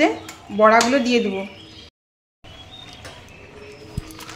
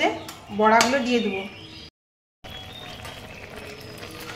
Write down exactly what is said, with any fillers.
বড়াগুলো দিয়ে দেবো।